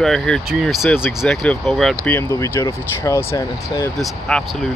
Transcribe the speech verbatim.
Right here, Junior Sales Executive over at B M W Jodrell Charlestown, and today I have this absolute